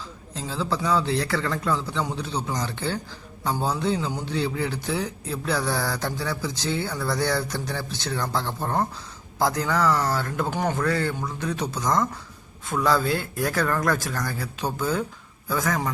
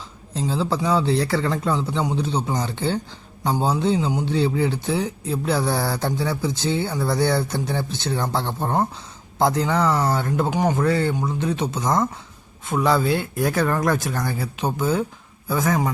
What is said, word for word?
இங்கே வந்து பார்த்திங்கன்னா அது ஏக்கர் கணக்கில் வந்து பார்த்திங்கன்னா முந்திரி தோப்புலாம் இருக்குது. நம்ம வந்து இந்த முந்திரி எப்படி எடுத்து எப்படி அதை தனித்தனியாக பிரித்து அந்த விதையை தனித்தனியாக பிரித்து எடுக்கலாம் பார்க்க போகிறோம். பார்த்திங்கன்னா ரெண்டு பக்கமும் ஃபுல்லாக முந்திரி தோப்பு தான், ஃபுல்லாகவே ஏக்கர் கணக்கில் வச்சுருக்காங்க இங்கே தோப்பு விவசாயம் பண்ண